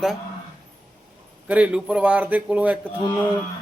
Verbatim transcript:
ਘਰੇਲੂ ਪਰਿਵਾਰ ਦੇ ਕੋਲੋਂ ਇੱਕ ਤੁਹਾਨੂੰ